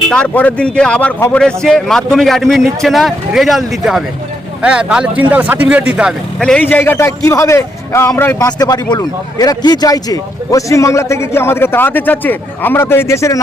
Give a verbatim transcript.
তারপরের দিনকে আবার খবর এসছে মাধ্যমিক অ্যাডমিট নিচ্ছে না, রেজাল্ট দিতে হবে। হ্যাঁ, তাহলে চিন্তা সার্টিফিকেট দিতে হবে। তাহলে এই জায়গাটা কিভাবে আমরা বাঁচতে পারি বলুন? এরা কি চাইছে? পশ্চিমবাংলা থেকে কি আমাদেরকে তাড়াতে চাচ্ছে? আমরা তো এই দেশের